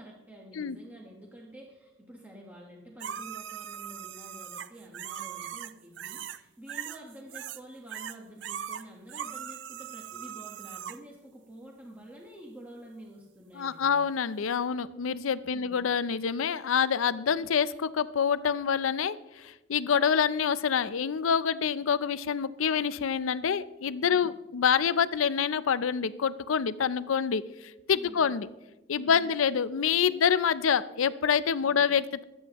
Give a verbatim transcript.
కరెక్టే అండి. హ్మ్. నిజంగానే. ఎందుకంటే ఇప్పుడు సరే వాళ్ళంటే పల్లెటూరు వాతావరణంలో ఉన్నారు గాబట్టి అన్నారు అంటే ఇది. వీళ్ళు అర్థం చేసుకోవాలి, వాళ్ళు అర్థం చేసుకోవాలి. అందరూ అర్థం చేసుకుంటే ప్రతిదీ బావుంటది. అర్థం చేసుకోకపోవటం వల్లనే ఈ గొడవలన్నీ ఆ! వస్తున్నాయండి. అవునండి. అవును. మీరు చెప్పింది హ్మ్. గూడా నిజమే. అది అర్థం చేసుకోకపోవటం వల్లనే ఈ గొడవలన్నీ వస్తున్నాయి. ఇంకొకటి ఇంకొక విషయం ముఖ్యమైన విషయం ఏందంటే, ఇద్దరు హ్మ్. భార్యాభర్తలు ఎన్నైనా పడండి, కొట్టుకోండి, తన్నుకోండి, హ్మ్. తిట్టుకోండి. ఇబ్బంది లేదు. మీ ఇద్దరి మధ్య ఎప్పుడైతే మూడో వ్యక్తి